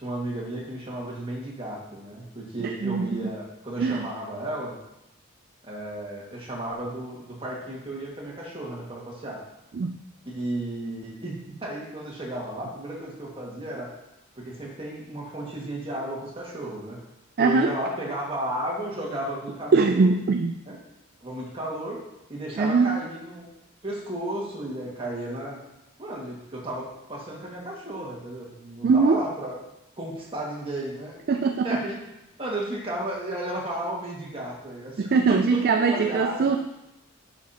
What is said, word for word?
tinha uma amiga minha que me chamava de mendigata, né? Porque eu ia, quando eu chamava ela, é, eu chamava do, do parquinho que eu ia com a minha cachorra, né, para passear. E, e aí, quando eu chegava lá, a primeira coisa que eu fazia era, porque sempre tem uma fontezinha de água para os cachorros, né? Eu uhum. ia lá, pegava a água, jogava no cabelo, né? Tava muito calor, e deixava uhum. cair no pescoço, e aí caía na... Mano, eu tava passeando com a minha cachorra, entendeu? Não tava uhum. lá pra conquistar ninguém, né? E aí, mano, eu ficava, e aí ela falava, ó, o mendigato aí. Assim, ficava de caçu?